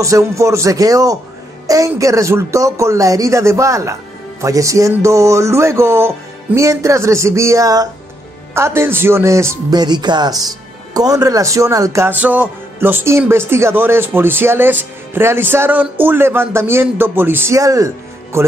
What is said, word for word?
un forcejeo en que resultó con la herida de bala, falleciendo luego mientras recibía atenciones médicas. Con relación al caso, los investigadores policiales realizaron un levantamiento policial